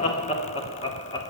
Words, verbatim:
(no speech)